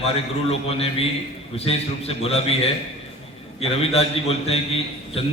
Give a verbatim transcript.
हमारे गुरु लोगों ने भी विशेष रूप से बोला भी है कि रविदास जी बोलते हैं कि